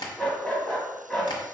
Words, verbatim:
(no speech)